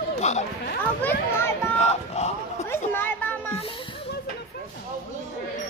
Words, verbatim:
Oh, where's my ball? Where's my ball, Mommy? That wasn't a foul.